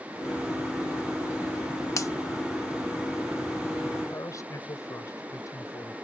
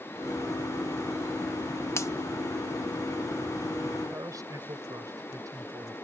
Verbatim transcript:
Paris Airport First, eighteen forty.